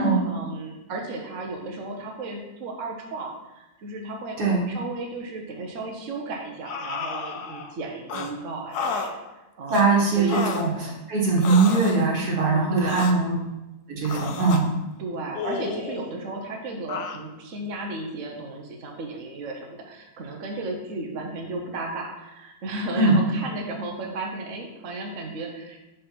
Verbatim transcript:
嗯，而且它有的时候它会做二创，就是它会对，稍微就是给它稍微修改一下，然后就是剪了一个预告啊这样。嗯，加一些这种背景音乐呀，是吧？然后它能这种嗯，对，而且其实有的时候它这个，嗯，添加的一些东西，像背景音乐什么的，可能跟这个剧完全就不搭嘎。然后然后嗯。看的时候会发现，哎，好像感觉